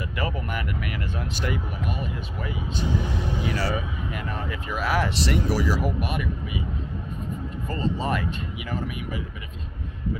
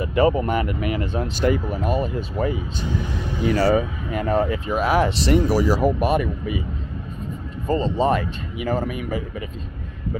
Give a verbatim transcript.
A double-minded man is unstable in all of his ways, you know, and uh, if your eye is single, your whole body will be full of light, you know what I mean? But, but if you, but